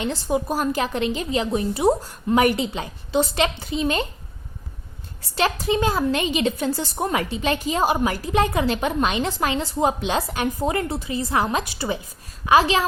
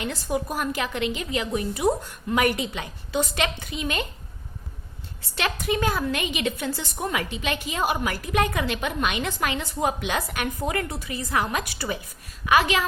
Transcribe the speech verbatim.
Minus four को हम क्या करेंगे, we are going to multiply. तो स्टेप थ्री में स्टेप थ्री में हमने ये डिफरेंसेस को मल्टीप्लाई किया और मल्टीप्लाई करने पर माइनस माइनस हुआ plus and four into three is how much, twelve आ गया